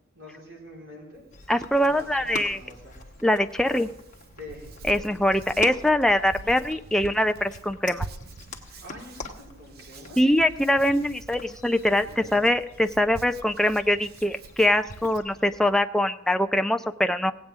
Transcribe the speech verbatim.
No sé si es mi mente. ¿Has probado la de la de cherry? De... Es mi favorita. Esa, la de Dark Berry y hay una de fresa con crema. Sí, aquí la venden y está deliciosa, literal. Te sabe, te sabe a fresa con crema. Yo dije, qué asco, no sé, soda con algo cremoso, pero no.